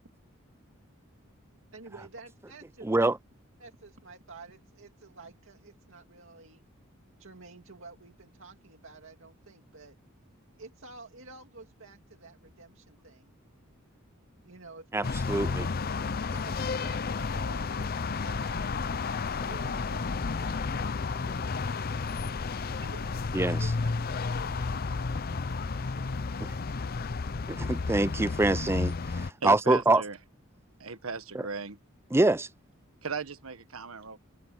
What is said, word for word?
Anyway, that that's just well, that's just my thought. It's it's a, like uh, it's not really germane to what we've been talking about, I don't think, but it's all it all goes back to that redemption thing. You know, if absolutely. Yes. Thank you, Francine. Hey, also, Pastor. Also, hey, Pastor Greg. Yes. Could I just make a comment real